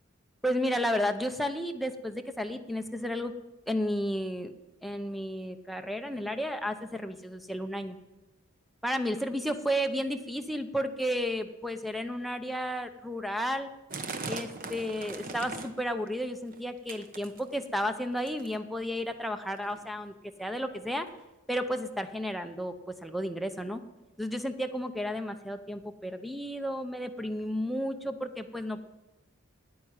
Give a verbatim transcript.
Pues mira, la verdad, yo salí, después de que salí, tienes que hacer algo en mi, en mi carrera, en el área, hace servicio social un año. Para mí el servicio fue bien difícil porque pues era en un área rural, este, estaba súper aburrido, yo sentía que el tiempo que estaba haciendo ahí bien podía ir a trabajar, o sea, aunque sea de lo que sea, pero pues estar generando pues algo de ingreso, ¿no? Entonces yo sentía como que era demasiado tiempo perdido, me deprimí mucho porque pues no